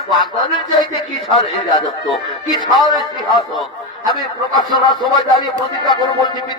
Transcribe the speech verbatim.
পাগলের চাইতে কি ছাড় এই রাজত্ব, কি ছাড় এই সিংহাসন। আমি প্রকাশনার সময় দাঁড়িয়ে প্রতিজ্ঞা করে বলছি